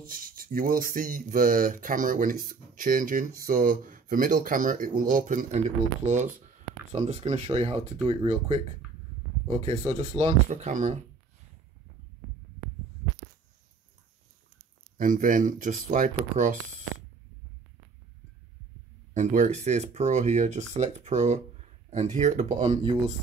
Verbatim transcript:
you will see the camera when it's changing. So the middle camera, it will open and it will close. So I'm just going to show you how to do it real quick. Okay, so just launch the camera and then just swipe across, and where it says Pro here, just select Pro, and here at the bottom you will see